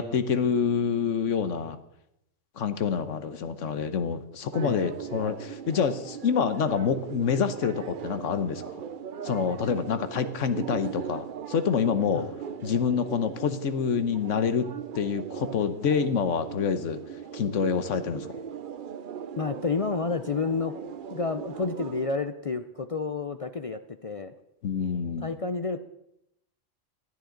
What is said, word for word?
っていけるような環境なのかなと私は思ったので、でもそこまでそのじゃあ今なんかも目指してるところってなんかあるんですか？その例えばなんか大会に出たいとか、それとも今もう自分のこのポジティブになれるっていうことで今はとりあえず筋トレをされてるんですか？まあやっぱり今もまだ自分のがポジティブでいられるっていうことだけでやってて、うん大会に出る